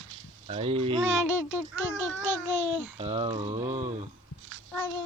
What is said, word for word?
आई टूटी टूटी गई।